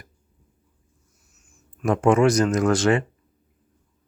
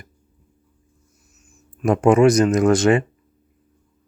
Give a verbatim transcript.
На порозі не лежи.